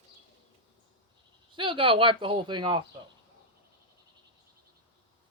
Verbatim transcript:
Still gotta wipe the whole thing off though.